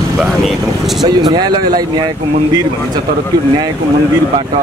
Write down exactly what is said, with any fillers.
हामी एकदम खुसी छौँ। यो न्यायालयलाई न्यायको मन्दिर भनिन्छ, तर त्यो न्यायको मन्दिरबाट